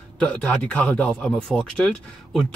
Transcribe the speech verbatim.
Da, da hat die Kachel da auf einmal vorgestellt und